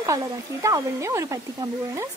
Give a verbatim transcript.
കളറാക്കിയിട്ട് അവളിനെ ഒരു പറ്റിക്കാൻ പോവുകയാണ്.